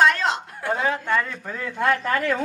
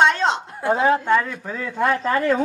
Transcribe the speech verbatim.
પાયો અરે તારી ભરી થાય તારી